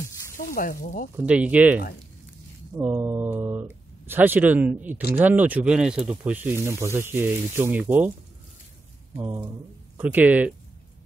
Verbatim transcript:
처음 봐요. 근데 이게 어 사실은 이 등산로 주변에서도 볼 수 있는 버섯의 일종이고 어 그렇게